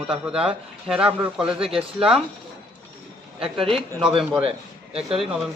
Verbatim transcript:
তারপর হ্যাঁ আমরা কলেজে গেছিলাম এক তারিখ নভেম্বরে এক তারিখ নভেম্বর